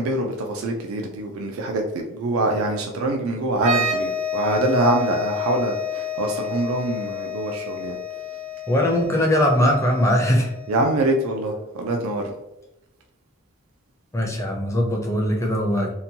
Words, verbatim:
بيقروا بالتفاصيل الكتير دي وبان في حاجات جوه، يعني الشطرنج من جوه عالم كبير، وده اللي هعمل هحاول اوصلهم لهم جوه الشغل يعني. وانا ممكن اجي العب معاك يا عم عادي. يا عم يا ريت والله، والله تنور. ماشي يا عم، ظبط وقول لي كده وباجي.